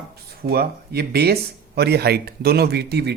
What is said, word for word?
हुआ, ये बेस और ये हाइट दोनों वी टी वी